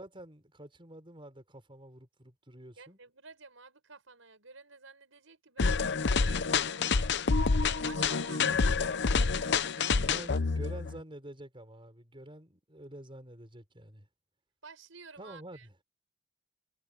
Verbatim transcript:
Zaten kaçırmadığım halde kafama vurup vurup duruyorsun. Ya ne vuracağım abi kafana ya. Gören de zannedecek ki ben... Gören zannedecek ama abi. Gören öyle zannedecek yani. Başlıyorum tamam, abi. Hadi.